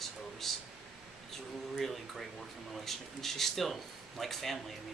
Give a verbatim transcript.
So it was, it was a really great working relationship, and she's still like family. I mean.